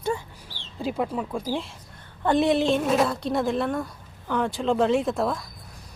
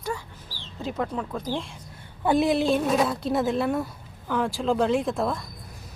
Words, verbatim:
Report ಮಾಡ್ಕೋತೀನಿ. ಅಲ್ಲಿ ಅಲ್ಲಿ ಏನು ಗಿಡ ಹಾಕಿನ ಅದೆಲ್ಲನೂ ಚಲೋ ಬರಲಿಕ್ಕತ್ತವ.